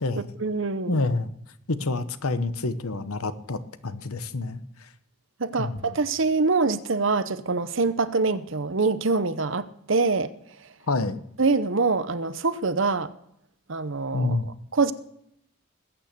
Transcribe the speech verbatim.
えうえ、えん。え、一応扱いについては習ったって感じですね。なんかうん。私も実はちょっとこの船舶免許に興味があって、はい。というのも、あの祖父が、あの、うん。個人